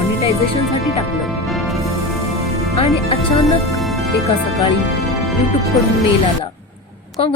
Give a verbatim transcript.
मॉनिटायझेशनसाठी टाकलं आणि अचानक एका सकाळी युट्यूबकडून मेल आला,